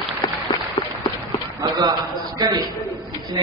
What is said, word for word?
まずはしっかりいちねん